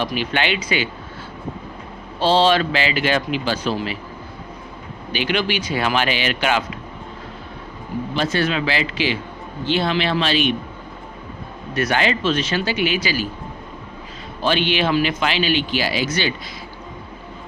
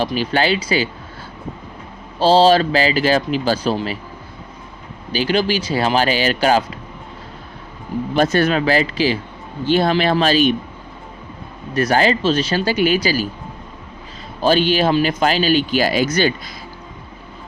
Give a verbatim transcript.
अपनी फ़्लाइट से और बैठ गए अपनी बसों में। देख रहे हो पीछे हमारे एयरक्राफ्ट बसेस में बैठ के ये हमें हमारी डिज़ायर्ड पोजीशन तक ले चली और ये हमने फाइनली किया एग्ज़िट।